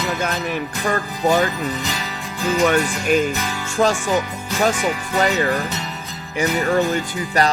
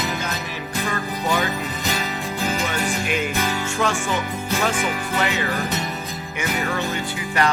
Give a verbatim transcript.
a guy named Kirk Barton, who was a trestle, trestle player in the early two thousands.